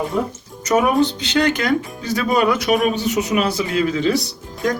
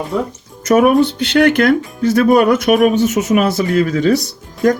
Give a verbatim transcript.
Çorbamız pişerken biz de bu arada çorbamızın sosunu hazırlayabiliriz.